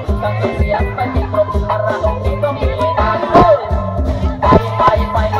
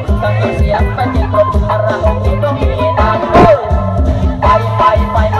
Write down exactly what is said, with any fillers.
Siapa yang